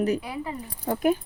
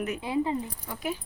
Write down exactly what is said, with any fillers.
ఏంటండి? ఓకే.